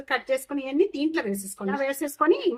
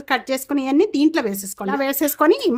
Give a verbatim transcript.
Cut చేసుకుని అన్ని దీంట్లో వేసేసుకోండి. వేసేసుకొని